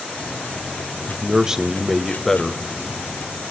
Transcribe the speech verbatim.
With nursing you may get better.